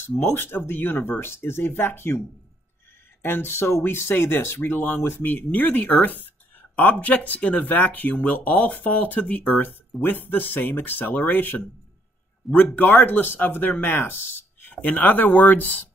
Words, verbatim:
Most of the universe is a vacuum. And so we say this, read along with me. Near the earth, objects in a vacuum will all fall to the earth with the same acceleration, regardless of their mass. In other words,